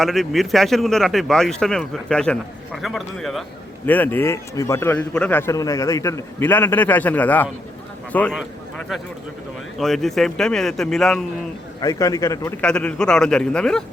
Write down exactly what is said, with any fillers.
Already మీరు ఫ్యాషన్గా ఉన్నారు అంటే బాగా ఇష్టమే ఫ్యాషన్. వర్షం పడుతుంది కదా? లేదండి, మీ బట్టలు అది కూడా ఫ్యాషన్గా ఉన్నాయి కదా. ఇటల్ మిలాన్ అంటేనే ఫ్యాషన్ కదా. So at the same time ఏదైతే మిలాన్ ఐకానిక్ అయినటువంటి క్యాథడ్రల్కి రావడం జరిగిందా మీరు?